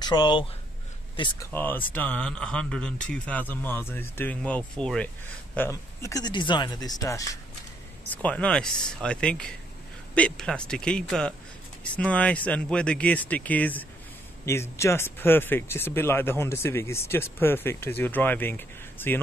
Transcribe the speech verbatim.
Control. This car's done one hundred and two thousand miles and is doing well for it. Um, look at the design of this dash. It's quite nice, I think. Bit plasticky, but it's nice, and where the gear stick is is just perfect, just a bit like the Honda Civic. It's just perfect as you're driving, so you're not